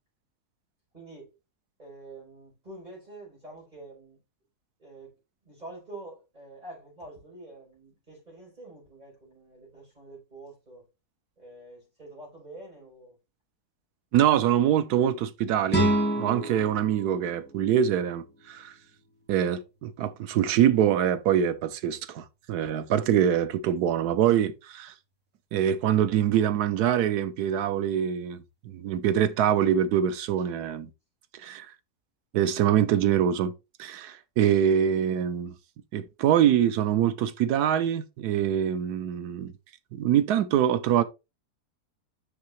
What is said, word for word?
Quindi ehm, tu invece diciamo che eh, di solito, eh, ecco, a proposito lì, ehm, che esperienze hai avuto magari con eh, le persone del posto? Eh, se ti sei trovato bene o... No, sono molto molto ospitali. Ho anche un amico che è pugliese ed è- è- app- sul cibo e poi è pazzesco. Eh, a parte che è tutto buono, ma poi eh, quando ti invita a mangiare riempi i tavoli, riempie tre tavoli per due persone, è, è estremamente generoso. E, e poi sono molto ospitali e mm, ogni tanto ho trovato